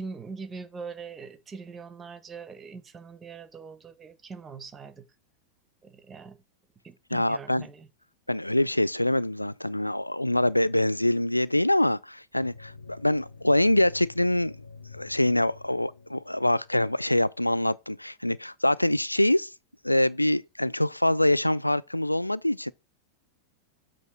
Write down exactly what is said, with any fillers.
gibi böyle trilyonlarca insanın bir arada olduğu bir ülke mi olsaydık? Ee, Yani bi- Ya bilmiyorum ben hani. ben öyle bir şey söylemedim zaten. Hani onlara be- benzeyelim diye değil ama yani ben olayın gerçekliğinin şeyine bak şey yaptım, anlattım. Yani zaten işçiyiz. Ee, bir yani çok fazla yaşam farkımız olmadığı için